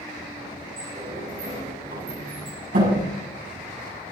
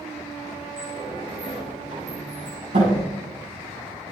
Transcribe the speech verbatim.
(no speech)